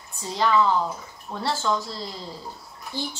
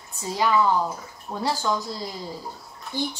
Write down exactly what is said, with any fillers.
只要我那时候是一